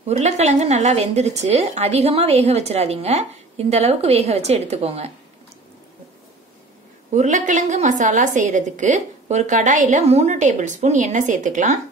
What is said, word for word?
உருளைக்கிழங்கு நல்லா வெந்துருச்சு. அதிகமா வேக வச்சிடாதீங்க, இந்த அளவுக்கு வேக வச்சு எடுத்துக்கோங்க. உருளைக்கிழங்கு மசாலா செய்யறதுக்கு ஒரு கடாயில மூணு டேபிள் ஸ்பூன் எண்ணெய் சேர்த்துக்கலாம்.